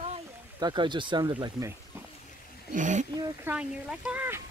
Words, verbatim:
That guy just sounded like me. You were crying, you were like, ah!